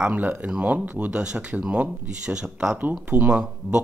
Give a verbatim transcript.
عاملة المود، وده شكل المود، دي الشاشة بتاعته بوما بوك